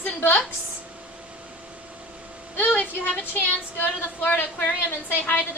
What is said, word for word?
and books. Ooh, if you have a chance, go to the Florida Aquarium and say hi to the